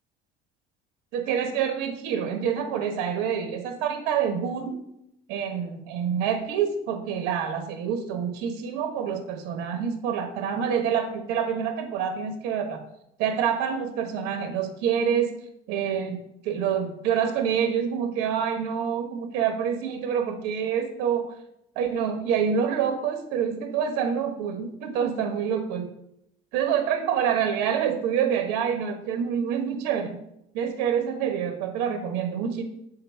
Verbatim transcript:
Tú tienes que ver With Hero, empieza por esa, Héroe de Vida. Esa está ahorita de boom en, en Netflix porque la, la serie gustó muchísimo por los personajes, por la trama. Desde la, de la primera temporada tienes que verla. Te atrapan los personajes, los quieres, eh, que lo, lloras con ellos, como que, ay, no, como que, ay, pobrecito, pero ¿por qué esto? Ay, no, y hay unos locos, pero es que todos están locos, todos están muy locos. Entonces muestran como la realidad de los estudios de allá y no, es que es muy, muy, muy chévere. Tienes que ver esa serie, después te la recomiendo muchísimo.